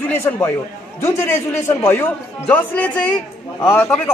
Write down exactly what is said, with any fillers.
resolution भयो जुन चाहिँ रेजुलेसन भयो जसले चाहिँ तपाईको